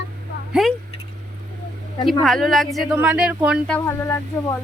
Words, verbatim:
হেই কি ভালো লাগছে তোমাদের, কোনটা ভালো লাগছে বলো।